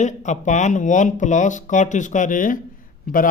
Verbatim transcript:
upon one plus cot square ए बराबर